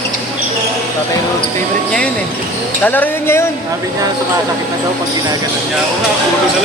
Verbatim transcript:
Tatay Rod, favorite niya yun eh. Lalaro yun niya yun. Sabi niya, sumasakit na daw pag ginaganan niya. O nga, ulo na